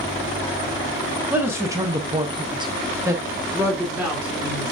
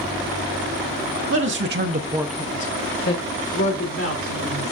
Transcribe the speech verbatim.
Let us return to Portland. That rugged mountain.